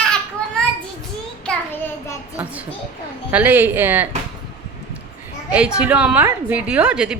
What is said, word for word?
আচ্ছা, তাহলে এই ছিল আমার ভিডিও। যদি